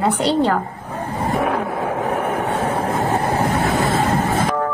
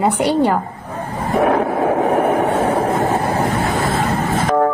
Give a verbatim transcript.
nasa inyo.